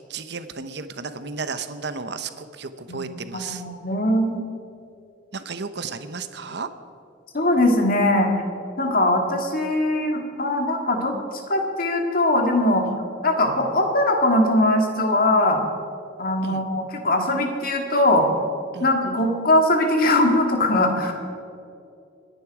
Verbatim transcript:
いちゲームとかにゲームとかなんかみんなで遊んだのはすごくよく覚えてます。なんか陽子さんありますか？そうですね。なんか私は、なんかどっちかっていうと、でも、なんかお女の子の友達とは、あうん、の、結構遊びっていうと、うん。なんかごっこ遊び的なものとかが